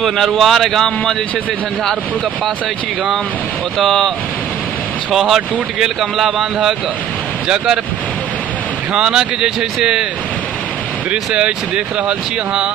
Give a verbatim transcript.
नरुआर गाम में जे छै से झंझारपुर के पास अछि गाम, ओतऽ छहर टूट गेल कमला बांधक, जकर भयानक जे छै से दृश्य अछि देख रहल छी अहाँ।